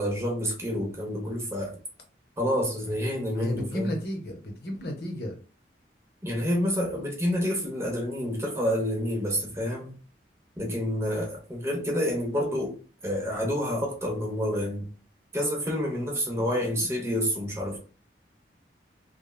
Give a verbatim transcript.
الجامب سكير والكلام ده كله، فخلاص زهقنا ما هي منه، بتجيب فاهم. نتيجة، بتجيب نتيجة. يعني هي مثلا بتجيب نتيجة في الأدرينالين، بترفع الأدرينالين بس، فاهم. لكن آه، غير كده يعني برضو آه، عادوها أكتر من مرة يعني. كذا فيلم من نفس النوعية، انسيديوس ومش عارف